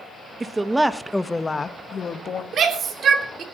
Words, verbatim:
If the left overlap, you're born... Mister